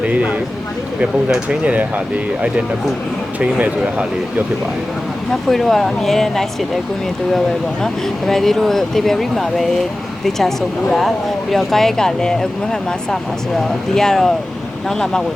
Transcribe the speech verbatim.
လေးတွေပုံစံချင်းနေတဲ့ဟာလေး item တစ်ခုချင်းမယ်ဆိုတဲ့ဟာလေးပြောဖြစ်ပါတယ်။နောက်ဖွေးတော့အမြဲတမ်း nice ဖြစ်တယ်ကိုမြင်တွေ့ရပဲပေါ့နော်။ဒါပေမဲ့ဒီလို Tiberi မှာပဲတေချာဆုံးဘူးတာပြီးတော့ကားရိုက်ကလည်းအခုမှမှစမှာဆိုတော့ဒီကတော့နောက်လာမှ